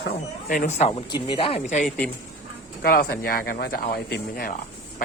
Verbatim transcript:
ไดโนเสาร์มันกินไม่ได้ไม่ใช่ไอติมก็เราสัญญากันว่าจะเอาไอติมไม่ใช่หรอ